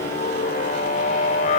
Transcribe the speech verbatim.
(no speech)